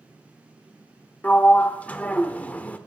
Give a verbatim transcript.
Two, three.